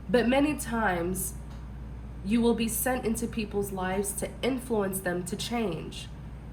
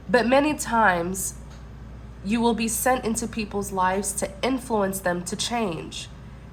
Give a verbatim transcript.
But many times, you will be sent into people's lives to influence them to change.